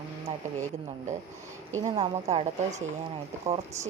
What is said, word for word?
നന്നായിട്ട് വേകുന്നുണ്ട്. ഇനി നമുക്ക് അടുത്തത് ചെയ്യാനായിട്ട് കുറച്ച്